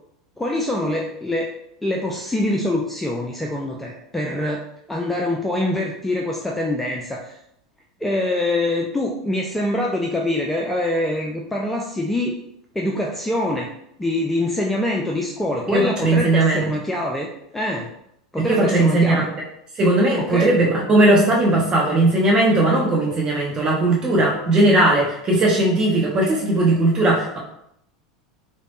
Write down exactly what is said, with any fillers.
quali sono le, le, le possibili soluzioni, secondo te, per andare un po' a invertire questa tendenza? Eh, tu mi è sembrato di capire che, eh, che parlassi di educazione, di, di insegnamento, di scuola. Quella potrebbe essere una chiave? Eh, potrebbe essere una chiave. Secondo me potrebbe, come lo è stato in passato, l'insegnamento, ma non come insegnamento, la cultura generale, che sia scientifica, qualsiasi tipo di cultura.